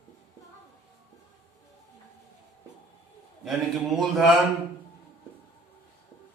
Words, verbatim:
यानी कि मूलधन